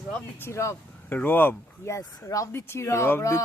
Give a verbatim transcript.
Rob the Chirab. Rob. Yes, Rob the Chirab.